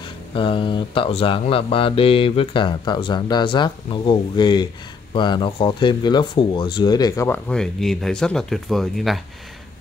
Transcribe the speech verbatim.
uh, tạo dáng là ba D với cả tạo dáng đa giác, nó gồ ghề và nó có thêm cái lớp phủ ở dưới để các bạn có thể nhìn thấy rất là tuyệt vời như này.